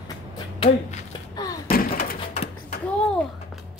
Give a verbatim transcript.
Hey! Let's go!